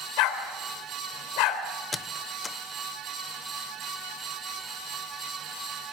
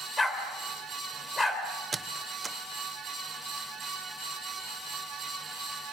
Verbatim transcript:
(no speech)